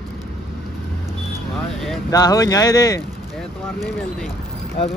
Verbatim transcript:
दस हो दे एतवार नहीं मिलती।